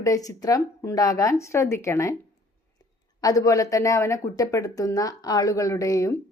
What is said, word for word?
യുടെ ചിത്രം ഉണ്ടാകാൻ ശ്രദ്ധിക്കണേ. അതുപോലെ തന്നെ അവനെ കുറ്റപ്പെടുത്തുന്ന ആളുകളുടെയും